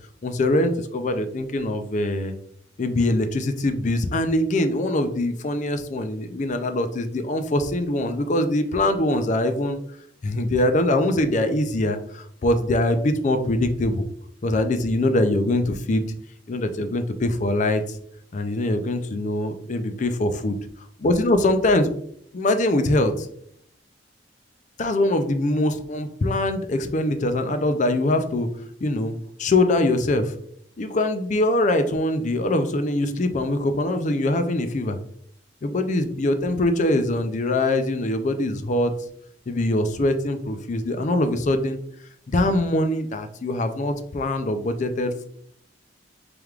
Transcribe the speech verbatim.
Once your rent is covered, you're thinking of uh, maybe electricity bills. And again, one of the funniest one in being an adult is the unforeseen ones, because the planned ones are even they are, I don't I won't say they are easier, but they are a bit more predictable. Because at least you know that you're going to feed, you know that you're going to pay for lights, and you know you're going to know maybe pay for food. But you know, sometimes imagine with health, that's one of the most unplanned expenditures an adult that you have to, you know, shoulder yourself. You can be all right one day, all of a sudden you sleep and wake up, and all of a sudden you're having a fever. Your body is, your temperature is on the rise, you know, your body is hot, maybe you're sweating profusely, and all of a sudden, that money that you have not planned or budgeted